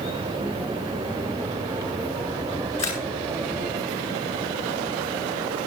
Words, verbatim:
(no speech)